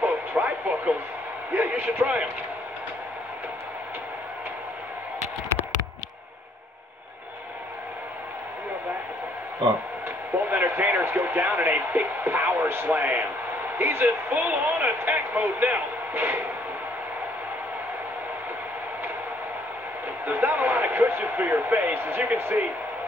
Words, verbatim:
Oh, trifocals? Yeah, you should try them. Oh. Both entertainers go down in a big power slam. He's in full-on attack mode now. There's not a lot of cushion for your face, as you can see.